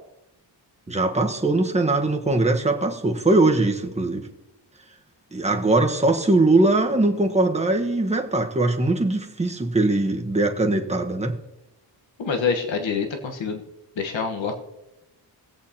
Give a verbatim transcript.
Já passou no Senado, no Congresso já passou. Foi hoje isso, inclusive. E agora só se o Lula não concordar e vetar, que eu acho muito difícil que ele dê a canetada, né? Pô, mas a, a direita conseguiu deixar um voto.